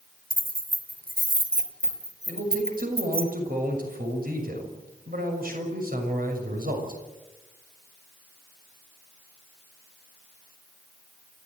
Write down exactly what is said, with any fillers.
It will take too long to go into full detail, but I will shortly summarize the results.